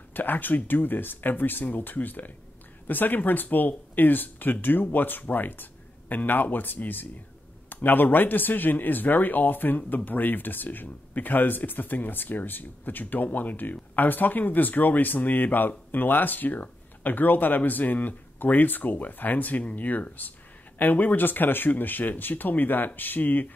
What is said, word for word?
to actually do this every single Tuesday. The second principle is to do what's right and not what's easy. Now, the right decision is very often the brave decision because it's the thing that scares you, that you don't want to do. I was talking with this girl recently about, in the last year, a girl that I was in grade school with, I hadn't seen in years. And we were just kind of shooting the shit. And she told me that she